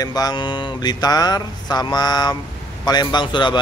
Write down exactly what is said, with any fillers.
Palembang Blitar sama Palembang Surabaya.